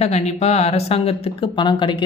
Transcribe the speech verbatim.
கண்டிப்பாக அரசாங்கத்துக்கு பணம் கிடைக்க